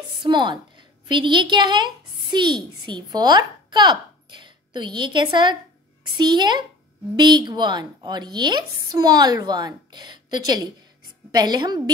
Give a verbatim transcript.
Small. फिर ये क्या है, सी, सी फॉर कप। तो ये कैसा सी है, बिग वन, और ये स्मॉल वन। तो चलिए पहले हम